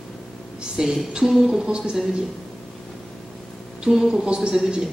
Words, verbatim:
Tout le monde comprend ce que ça veut dire. Tout le monde comprend ce que ça veut dire.